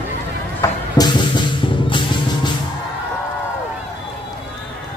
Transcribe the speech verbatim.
(no speech)